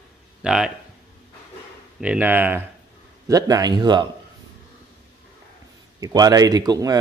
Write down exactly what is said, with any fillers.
Đấy, nên là rất là ảnh hưởng. Thì qua đây thì cũng